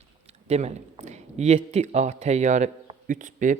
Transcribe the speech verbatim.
Deməli, yeddi A təyyarə üç B